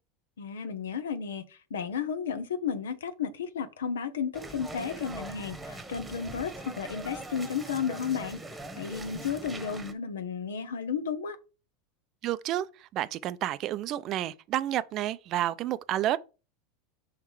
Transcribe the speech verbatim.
À, mình nhớ rồi nè, bạn á, hướng dẫn giúp mình á, cách mà thiết lập thông báo tin tức kinh tế về ngân hàng trên Bloomberg hoặc là investing chấm com được không bạn? Tại vì mình chưa từng dùng nên mà mình nghe hơi lúng túng á. Được chứ, bạn chỉ cần tải cái ứng dụng này, đăng nhập này vào cái mục Alert